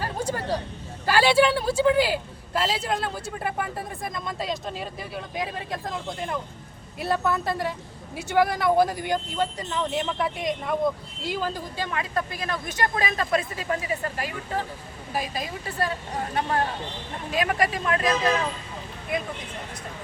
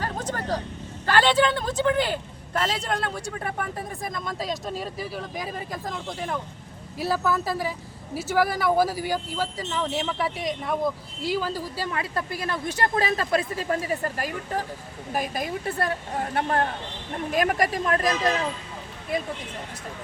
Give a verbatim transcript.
ಮುಚ್ಚಬೇಕು, ಕಾಲೇಜುಗಳನ್ನ ಮುಚ್ಚಿಬಿಡ್ರಿ. ಕಾಲೇಜುಗಳನ್ನ ಮುಚ್ಚಿಬಿಟ್ರಪ್ಪ ಅಂತಂದ್ರೆ ಸರ್ ನಮ್ಮಂತ ಎಷ್ಟೋ ನಿರುದ್ಯೋಗಿಗಳು ಬೇರೆ ಬೇರೆ ಕೆಲಸ ನೋಡ್ಕೋತೇವೆ ನಾವು. ಇಲ್ಲಪ್ಪ ಅಂತಂದ್ರೆ ನಿಜವಾಗ ನಾವು ಒಂದೊಂದು ಇವತ್ತು ಇವತ್ತು ನಾವು ನೇಮಕಾತಿ ನಾವು ಈ ಒಂದು ಹುದ್ದೆ ಮಾಡಿದ ತಪ್ಪಿಗೆ ನಾವು ವಿಷಯ ಕೊಡುವಂಥ ಪರಿಸ್ಥಿತಿ ಬಂದಿದೆ ಸರ್. ದಯವಿಟ್ಟು ದಯವಿಟ್ಟು ಸರ್ ನಮ್ಮ ನಮ್ಮ ನೇಮಕಾತಿ ಮಾಡಿರಿ ಅಂತ ನಾವು ಕೇಳ್ಕೊತೀವಿ ಸರ್ ಅಷ್ಟೇ.